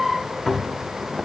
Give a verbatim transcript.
(no speech)